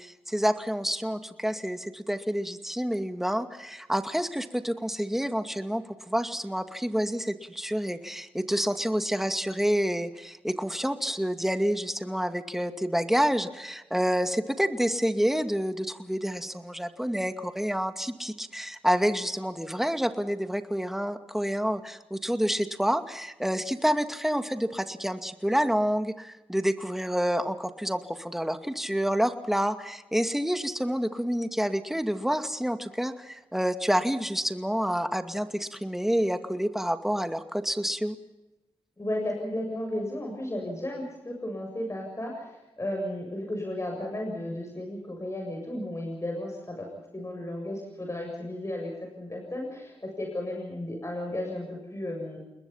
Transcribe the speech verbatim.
ces appréhensions, en tout cas, c'est c'est tout à fait légitime et humain. Après, ce que je peux te conseiller éventuellement pour pouvoir justement apprivoiser cette culture et et te sentir aussi rassurée et et confiante, heu, d'y aller justement avec, heu, tes bagages, heu, c'est peut-être d'essayer de de trouver des restaurants japonais, coréens, typiques, avec justement des vrais japonais, des vrais coréens coréens autour de chez toi, heu, ce qui te permettrait en fait de pratiquer un petit peu la langue, de découvrir, heu, encore plus en profondeur leur culture, leurs plats et essayer justement de communiquer avec eux et de voir si en tout cas, heu, tu arrives justement à à bien t'exprimer et à coller par rapport à leurs codes sociaux. Ouais, tu as complètement raison. En plus, j'avais déjà un petit peu commencé par ça, hem, vu que je regarde pas mal de de séries coréennes et tout. Bon, évidemment, ce sera pas forcément le langage qu'il faudra utiliser avec certaines personnes, parce qu'il y a quand même des un langage un peu plus, hem